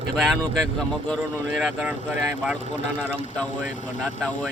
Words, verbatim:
કે ભાઈ આનું કંઈક મગરોનું નિરાકરણ કરે. અહીં બાળકો નાના રમતા હોય, નાતા હોય,